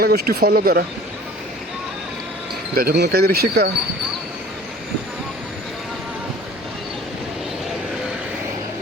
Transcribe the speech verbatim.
या गोष्टी फॉलो करा, त्याच्यातून काहीतरी शिका.